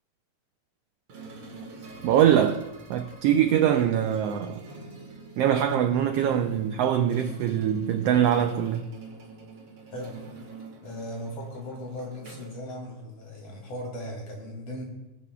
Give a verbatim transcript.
بقول لك ما تيجي كده ن- نعمل حاجة مجنونة كده ونحاول نلف البلدان العالم كلها. حلو. آه، انا بفكر برضه والله بنفس البلان اعمل يعني الحوار ده يعني كان من ضمن